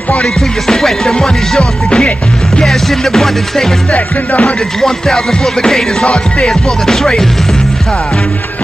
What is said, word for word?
Party till you sweat, the money's yours to get. Cash in abundance, taking stacks in the hundreds. One thousand for the gators, hard stairs for the traders. Ha.